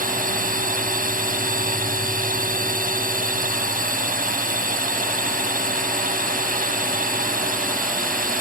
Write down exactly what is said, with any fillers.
(no speech)